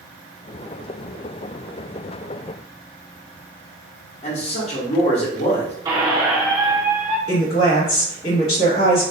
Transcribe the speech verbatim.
And such a roar as it was. In the glance in which their eyes